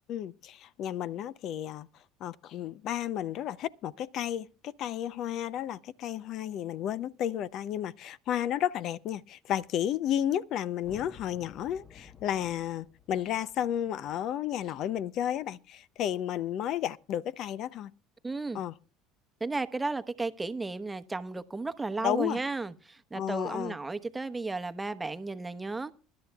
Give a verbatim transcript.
Ừm, nhà mình á thì, ờ, ờ, ừm, ba mình rất là thích một cái cây, cái cây hoa đó là cái cây hoa gì mình quên mất tiêu rồi ta, nhưng mà hoa nó rất là đẹp nha. Và chỉ duy nhất là mình nhớ hồi nhỏ á, là mình ra sân ở nhà nội mình chơi á bạn, thì mình mới gặp được cái cây đó thôi. Ừm. Ờ. Tính ra cái đó là cái cây kỷ niệm nè, trồng được cũng rất là lâu Đúng rồi rồi. ha, là Ờ, từ ông ờ. nội cho tới bây giờ là ba bạn nhìn là nhớ.